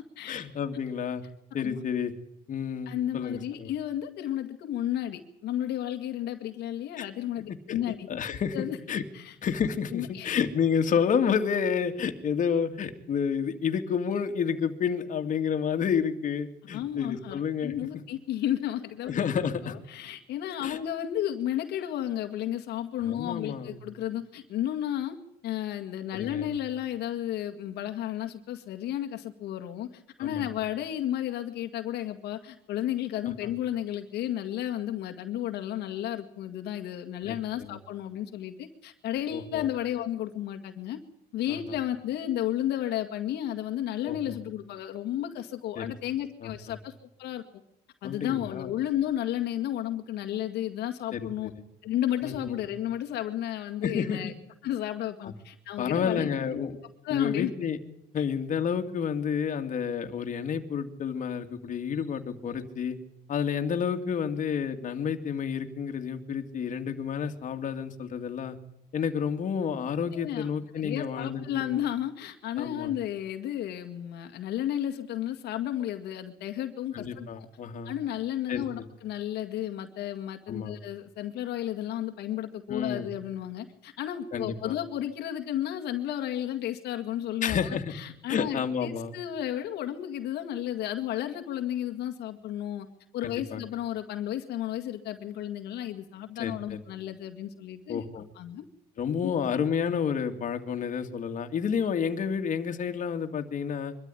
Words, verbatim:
அப்டிங்களா? சரி, ஆமா. சரி. ம். அந்த சொல்லுங்க, மாதிரி சொல்லுங்க. இது வந்து திருமணத்துக்கு முன்னாடி. நம்மளுடைய வாழ்க்கைய ரெண்டா பிரிக்கலாம் இல்லையா? திருமணத்துக்கு பின்னாடி. இது வந்து நீங்க சொல்லும்போதே ஏதோ இது இது இதுக்கு முன், இதுக்கு பின் அப்டிங்கிற மாதிரி இருக்கு. ஆமா. சரி சொல்லுங்க. "நூத்தி" இந்த மாரி தான் போகும். ஏன்னா, அவங்க வந்து மெனக்கெடுவாங்க. பிள்ளைங்க சாப்பிடணும், ஆமாமா. அவங்களுக்கு குடுக்குறதும் இன்னொன்னா, அ இந்த சரிங்க. நல்லெண்ணெய்லலாம் ஏதாவது ம் பலகாரம்லாம் சுட்டா சரியான கசப்பு வரும். ஆனா, ஆமா. வடை இது மாரி ஏதாவது கேட்டா கூட எங்கப்பா, குழந்தைங்களுக்கு அதுவும் ஆஹா. பெண் குழந்தைங்களுக்கு நல்லா வந்து ம தண்டு வடைலாம் நல்லா இருக்கும். இதுதான் இது நல்லெண்ணெய் தான் நிச்சயமா. சாப்பிடணும் அப்படின்னு சொல்லிட்டு, கடையில ஓஹோ! அந்த வடைய வாங்கி கொடுக்க மாட்டாங்க. வீட்ல ஆஹா. வந்து இந்த உளுந்த வடை பண்ணி, அத வந்து நல்லெண்ணெயில ஓஹோ! சுட்டு குடுப்பாங்க. ரொம்ப கசக்கும். சரி, ஆனா சரி. தேங்காய் சட்னி வச்சு ஆஹா. சாப்பிட்டா சூப்பரா இருக்கும். அதுதான் அப்டிங்களா? அந்த உளுந்தும், நல்லெண்ணெயும் தான் உடம்புக்கு நல்லது. இதுதான் சரி, சாப்பிடணும். சரி. ரெண்டு மட்டும் ம்ஹ்ம். சாப்பிடு, ரெண்டு மட்டும் சாப்பிடுன்னு வந்து என்ன சாப்பிட வைப்பாங்க. அப் நான் உன்கிட்ட வடை பரவாயில்லங்க. உ தப்பு தான் உங்க அப்படின்னு. வீட்ல இந்த அளவுக்கு வந்து அந்த ஒரு எண்ணெய் பொருட்கள் மேல இருக்கக்கூடிய ஈடுபாட்ட குறைச்சு, அதுல எந்த அளவுக்கு வந்து நன்மை, தீமை இருக்குங்கிறதையும் பிரிச்சு இரண்டுக்கு மேல சாப்பிடாதன்னு சொல்றதெல்லாம், எனக்கு ரொம்பவும் இல்ல ஆரோக்கியத்த நோக்கி நெறைய நீங்க சாப்பிடலாம் வாழ்ந்திருக்கீங்கன்னு தான். ஆனா, ஆமா. அந்த இது ம நல்லெண்ணெயில சுட்டதுனால சாப்பிட முடியாது. அது தெகட்டும், கண்டிப்பா. கசக்கும். ஆஹா. ஆனா, நல்லெண்ணெய் சரி, தான் சரி. உடம்புக்கு நல்லது. மத்த மத்த ஆமா. இந்த சன்ஃப்ளவர் ஆயில் இதெல்லாம் வந்து பயன்படுத்தக்கூடாது ம். அப்டின்னுவாங்க. ஆனா, பொ கண்டிப்பா. பொதுவா பொரிக்கிறதுக்குன்னா சன்ஃப்ளவர் ஆயில் தான் டேஸ்ட்டா இருக்கும்னு சொல்லுவோம். ஆனா, ஆமாமா. டேஸ்ட்ட விட உடம்புக்கு இதுதான் நல்லது. அதுவும் வளர்ற குழந்தைங்க இதுதான் சாப்பிடணும். ஒரு கண்டிப்பா, வயசுக்கு அப்புறம் ஒரு பன்னிரண்டு வயசு, பதிமூணு வயசு இருக்க பெண் குழந்தைங்கள்லாம் இது சாப்பிட்டா சரி, தான் சரி. உடம்புக்கு நல்லது அப்டின்னு சொல்லிட்டு ஓஹோ! குடுப்பாங்க. ரொம்பவும் அருமையான ஒரு பழக்கம்னே தான் சொல்லலாம். இதுலயும் எங்க வீடு எங்க சைட்லாம் வந்து பார்த்தீங்கன்னா